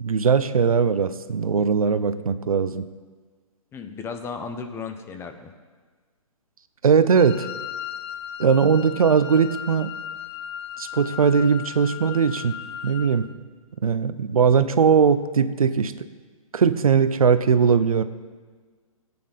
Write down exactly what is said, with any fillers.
Güzel şeyler var aslında. Oralara bakmak lazım. Hı, biraz daha underground şeyler mi? Evet, evet. Yani oradaki algoritma Spotify'daki gibi çalışmadığı için ne bileyim, e, bazen çok dipteki işte kırk senelik şarkıyı bulabiliyorum.